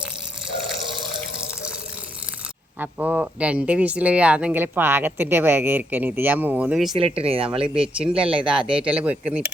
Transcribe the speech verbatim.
അപ്പോൾ രണ്ട് വിസിൽ ആണെങ്കിൽ പാകത്തിൻ്റെ വേഗമായിരിക്കണം. ഇത് ഞാൻ മൂന്ന് വിസിലിട്ടിന്. നമ്മൾ വെച്ചിട്ടില്ലല്ലോ, ഇത് ആദ്യമായിട്ടല്ലേ വെക്കുന്ന.